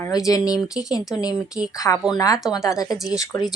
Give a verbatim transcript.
আর ওই যে নিমকি, কিন্তু নিমকি খাবো না, তোমার দাদাকে জিজ্ঞেস করি